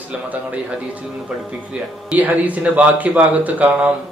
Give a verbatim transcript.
തങ്ങളുടെ ഈ ഹദീസിൽ നിന്ന് പഠിപ്പിക്കുകയാണ്. ഈ ഹദീസിന്റെ ബാക്കി ഭാഗത്ത് കാണാം